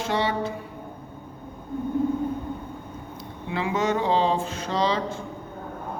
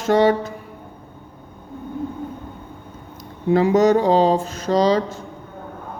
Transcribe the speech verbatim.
shot, number of shots